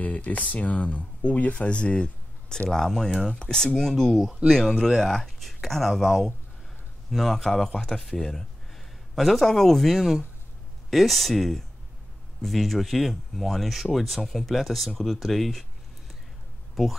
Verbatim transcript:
esse ano, ou ia fazer, sei lá, amanhã, porque segundo Leandro Learte, carnaval não acaba quarta-feira. Mas eu tava ouvindo esse vídeo aqui, Morning Show, edição completa, cinco do três,